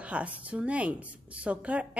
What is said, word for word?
has two names, Soccer